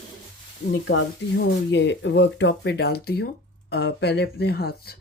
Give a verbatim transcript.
निकालती हूँ, ये वर्क टॉप पे डालती हूँ। पहले अपने हाथ